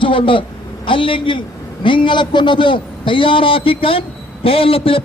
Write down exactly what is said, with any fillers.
അല്ലെങ്കിൽ നിങ്ങളെ കൊന്നത് തയ്യാറാക്കിക്കാൻ കേരളത്തിലെ